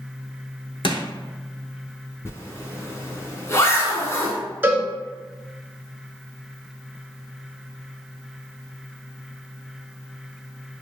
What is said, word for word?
(no speech)